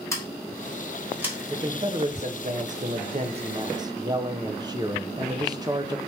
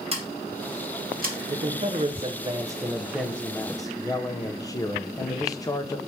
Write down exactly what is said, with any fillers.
The Confederates advanced in a dense mass, yelling and cheering, and the discharge of